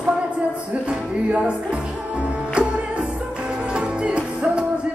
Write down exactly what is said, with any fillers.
Полетят цветы, я расскажу.